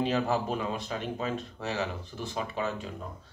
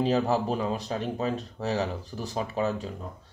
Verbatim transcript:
নিয়ে আর ভাববো না, আমার স্টার্টিং পয়েন্ট হয়ে গেল শুধু শর্ট করার জন্য।